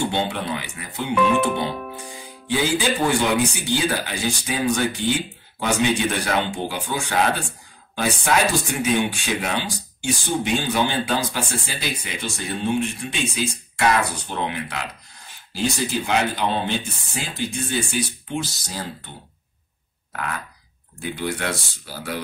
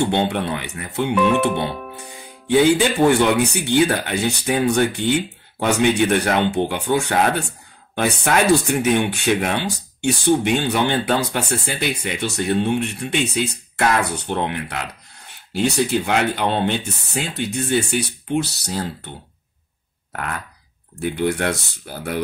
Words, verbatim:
bom para nós, né? Foi muito bom. E aí depois, logo em seguida, a gente temos aqui, com as medidas já um pouco afrouxadas, nós sai dos trinta e um que chegamos e subimos, aumentamos para sessenta e sete, ou seja, o número de trinta e seis casos foram aumentados. Isso equivale a um aumento de cento e dezesseis por cento, tá? Depois das, das